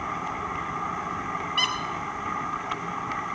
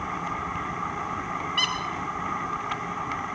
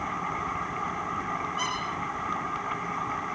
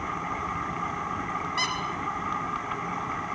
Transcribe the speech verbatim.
(no speech)